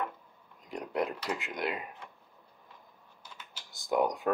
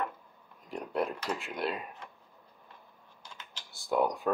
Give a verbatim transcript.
get a better picture there. Install the first.